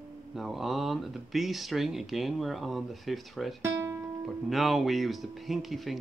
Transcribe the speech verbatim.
Now on the B string, again we're on the fifth fret, but now we use the pinky finger